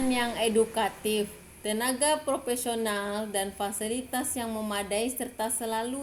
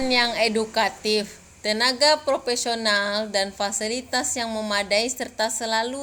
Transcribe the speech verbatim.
yang edukatif, tenaga profesional, dan fasilitas yang memadai serta selalu